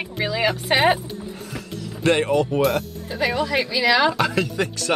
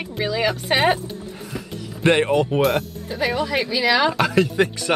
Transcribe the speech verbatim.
Like really upset? They all were. Do they all hate me now? I think so.